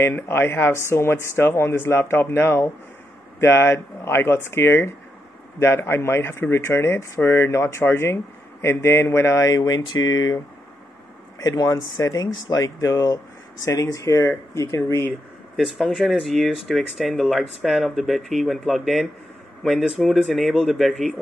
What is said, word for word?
And I have so much stuff on this laptop now that I got scared that I might have to return it for not charging. And then when I went to advanced settings, like the settings here, you can read this function is used to extend the lifespan of the battery when plugged in. When this mode is enabled, the battery